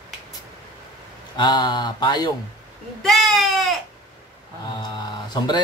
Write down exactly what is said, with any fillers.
Ah, payong. Hindi! Ah, sombrero.